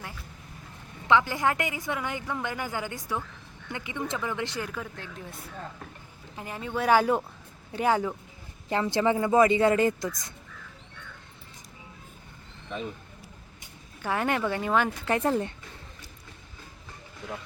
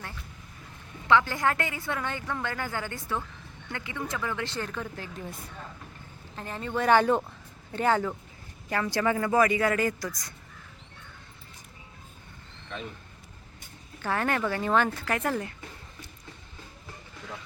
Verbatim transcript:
नाही. आपल्या ह्या टेरेसवर ना एक नंबर नजारा दिसतो. नक्की तुमच्याबरोबर शेअर करतो एक दिवस. आणि आम्ही वर आलो रे आलो की आमच्या मागनं बॉडीगार्ड येतोच. काय काय नाही बघा निवांत. काय चाललंय?